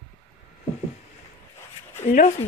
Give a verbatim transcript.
Los